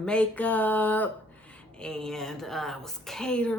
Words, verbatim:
makeup, and uh, was catering.